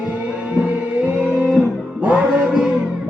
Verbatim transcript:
Morning.